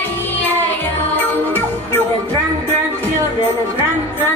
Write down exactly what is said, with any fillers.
With a grand, grand children, a grand, grand